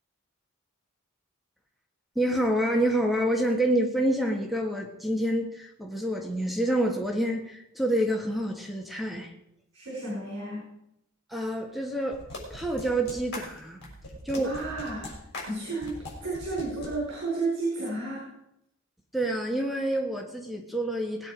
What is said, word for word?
你好啊，你好啊，我想跟你分享一个我今天，哦，不是我今天，实际上我昨天做的一个很好吃的菜，是什么呀？呃，就是泡椒鸡杂，就，哇，你居然在这里做的泡椒鸡杂？对啊，因为我自己做了一